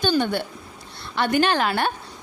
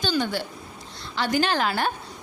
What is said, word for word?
എത്തുന്നത്. അതിനാലാണ്